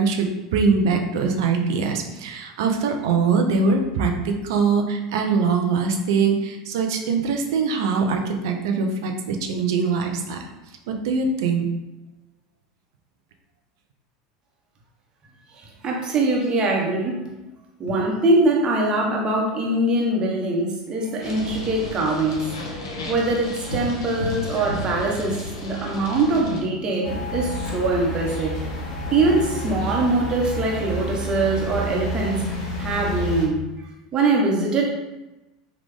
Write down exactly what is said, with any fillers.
should bring back those ideas. After all, they were practical and long lasting, so it's interesting how architecture reflects the changing lifestyle. What do you think? Absolutely, I agree. One thing that I love about Indian buildings is the intricate carvings. Whether it's temples or palaces, the amount of detail is so impressive. Even small motifs like lotuses or elephants have meaning. When I visited